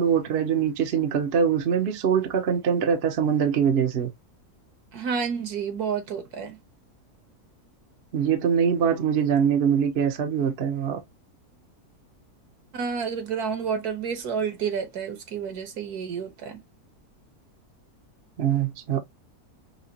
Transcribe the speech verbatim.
Water है जो नीचे से निकलता है उसमें भी सोल्ट का कंटेंट रहता है समंदर की वजह से। हाँ जी, बहुत होता है। ये तो नई बात मुझे जानने को मिली कि ऐसा भी होता है। वाह। हाँ, ग्राउंड वाटर भी सॉल्टी रहता है, उसकी वजह से यही होता है। अच्छा।